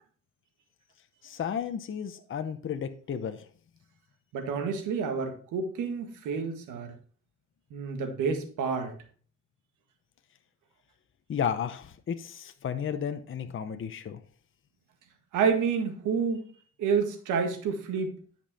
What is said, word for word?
Science is unpredictable. But honestly, our cooking fails are mm, the best part. Yeah, it's funnier than any comedy show. I mean, who else tries to flip